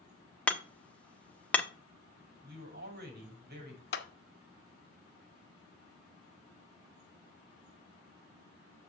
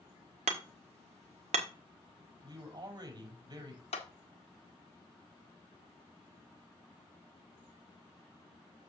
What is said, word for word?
We were already very